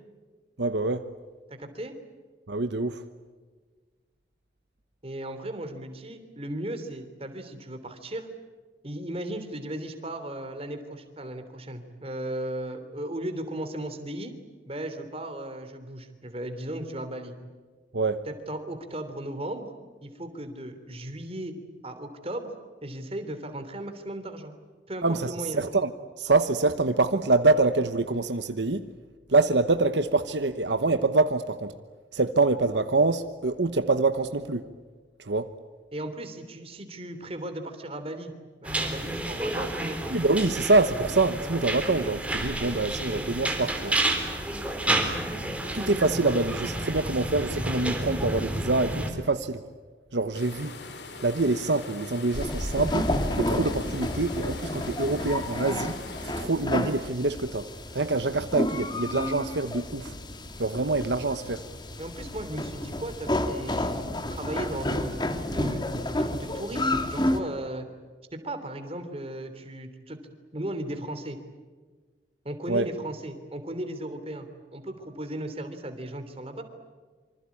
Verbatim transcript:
Ouais, bah ouais. T'as capté? Ah oui, de ouf. Et en vrai, moi, je me dis, le mieux, c'est, t'as vu, si tu veux partir, i- imagine, tu te dis, vas-y, je pars euh, l'année prochaine, enfin, l'année prochaine. Euh, euh, au lieu de commencer mon C D I, ben, je pars, euh, je bouge. Je vais, disons que je vais à Bali. Ouais. Septembre, octobre, novembre, il faut que de juillet à octobre, j'essaye de faire rentrer un maximum d'argent. Peu Ah, mais importe ça, le c'est moyen. certain. Ça, c'est certain. Mais par contre, la date à laquelle je voulais commencer mon C D I, là, c'est la date à laquelle je partirai. Et avant, il n'y a pas de vacances, par contre. Septembre, il n'y a pas de vacances. Euh, août, il n'y a pas de vacances non plus. Tu vois? Et en plus, si tu, si tu prévois de partir à Bali, ben, tu vas directement en vacances. Oui, bah oui, c'est ça, c'est pour ça. C'est bon, t'as vacances, genre. Tu te dis, bon, bah, si, euh, demain, je pars, tu vois. Tout est facile à Bali. Je sais très bien comment faire, je sais comment me prendre pour avoir des visas et tout. C'est facile. Genre, j'ai vu. La vie, elle est simple. Les Indonésiens sont simples. Il y a trop d'opportunités. Et en plus, quand t'es européen en Asie, c'est trop imaginer les privilèges que t'as. Rien qu'à Jakarta et tout, il y, a il y a de l'argent à se faire de ouf. Genre, vraiment, il y a de l'argent à se faire. Mais en plus, moi, je me suis dit quoi? T'as vu, des- travailler dans le truc de tourisme. Genre, moi, euh, je sais pas, par exemple, euh, tu, tu- nous, on est des Français. On connaît Ouais. les Français. On connaît les Européens. On peut proposer nos services à des gens qui sont là-bas.